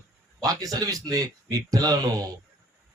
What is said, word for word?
వాక్యం సెలవిస్తుంది, మీ పిల్లలను